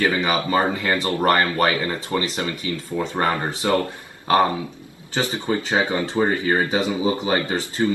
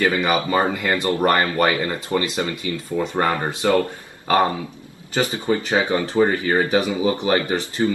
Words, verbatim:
giving up Martin Hansel, Ryan White, and a twenty seventeen fourth rounder. So um, just a quick check on Twitter here. It doesn't look like there's too